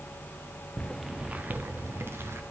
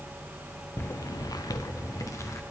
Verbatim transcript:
(no speech)